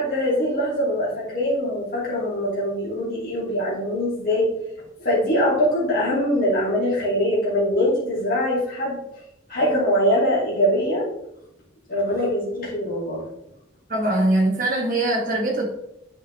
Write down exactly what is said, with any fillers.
لحد هذه اللحظة بابقى فاكراهم وفاكرة هُم كانوا بيقولوا لي إيه وبيعلموني إزاي، فدي أعتقد أهم من الأعمال الخيرية كمان، إن أنتِ تزرعي في حد حاجة معينة إيجابية، ربنا يجازيكِ خير والله. طبعًا يعني فعلًا هي تربية